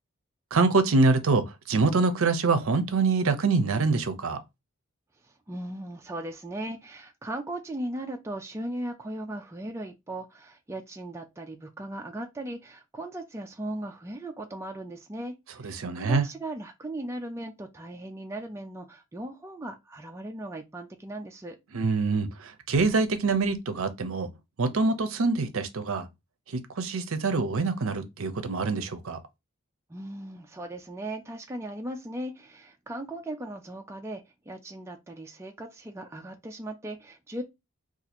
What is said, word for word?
観光地になると地元の暮らしは本当に楽になるんでしょうか？うーん、そうですね。観光地になると収入や雇用が増える一方、家賃だったり物価が上がったり、混雑や騒音が増えることもあるんですね。そうですよね。暮らしが楽になる面と大変になる面の両方が現れるのが一般的なんです。うーん、経済的なメリットがあっても、もともと住んでいた人が引っ越しせざるを得なくなるっていうこともあるんでしょうか？うーん、そうですね。確かにありますね。観光客の増加で家賃だったり生活費が上がってしまって、